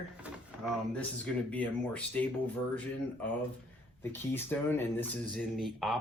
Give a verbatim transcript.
Um, this is going to be a more stable version of the Keystone, and this is in the